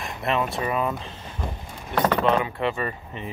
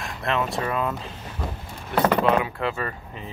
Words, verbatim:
balancer on. This is the bottom cover, and you